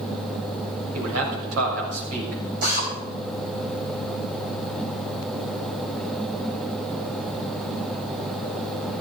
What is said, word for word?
He would have to be taught how to speak.